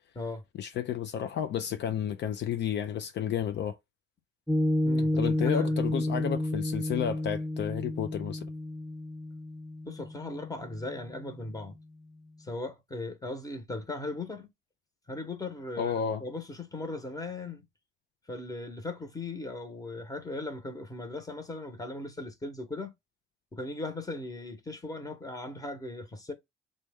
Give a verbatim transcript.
اه. مش فاكر بصراحة، بس كان كان ثري دي يعني، بس كان جامد اه. طب انت ايه اكتر انا جزء عجبك في السلسلة بتاعت هاري بوتر مثلا؟ بص، هو بصراحه الاربع اجزاء يعني اجمد من بعض. سواء آه، قصدي انت بتتكلم عن هاري بوتر. هاري بوتر اه آه، اه. هو بص شفته مره زمان. فاللي فاكره فيه او حاجات قليله لما كان بيبقى في المدرسه مثلا وبيتعلموا لسه السكيلز وكده. وكان يجي واحد مثلا يكتشفوا بقى ان هو عنده حاجه خاصيه